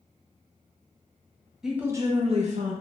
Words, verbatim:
People generally find